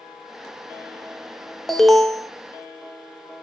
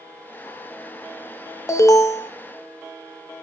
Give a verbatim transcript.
(no speech)